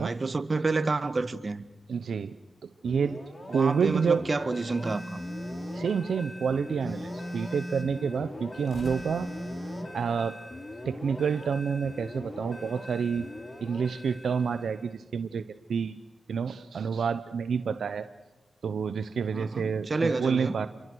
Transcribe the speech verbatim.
Microsoft में पहले काम कर चुके हैं। जी। तो ये वहाँ पे कोविड मतलब जब, क्या पोजीशन था आपका? Same same quality analyst BTech करने के बाद, क्योंकि हम लोग का टेक्निकल टर्म में मैं कैसे बताऊँ, बहुत सारी इंग्लिश की टर्म आ जाएगी जिसके मुझे हिंदी यू नो अनुवाद नहीं पता है, तो जिसके वजह हाँ से हाँ, मैं चलेगा बोल नहीं चलेगा। पा रहा।